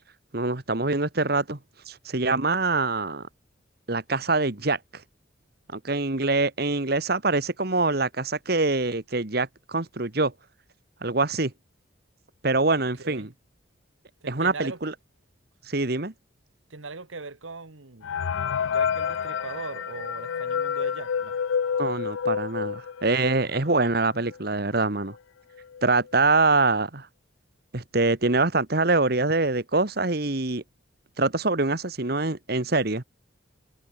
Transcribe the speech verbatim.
No, nos estamos viendo este rato. Se llama La casa de Jack. Aunque en inglés, en inglés aparece como la casa que, que Jack construyó. Algo así. Pero bueno, en fin. Es Ti- una Tiene algo, película. Sí, dime. tiene algo que ver con Jack el Destripador o el extraño mundo de Jack. No. No, no, para nada. Eh, es buena la película, de verdad, mano. Trata, este, tiene bastantes alegorías de, de cosas y trata sobre un asesino en, en serie.